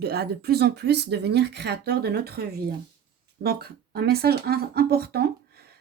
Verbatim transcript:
de, à de plus en plus devenir créateur de notre vie. Donc, un message important,